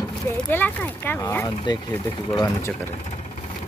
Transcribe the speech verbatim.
दे देला कहीं का भैया। हां देखिए देखिए गोड़ा नीचे करे।